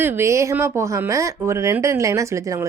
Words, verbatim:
வேகமாக போகாமல் ஒரு ரெண்டு ரெண்டு லைனாக சொல்லித்தரேன் உங்களுக்கு.